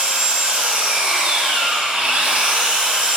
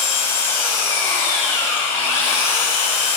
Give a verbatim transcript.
(no speech)